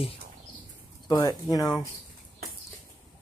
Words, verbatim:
But, you know,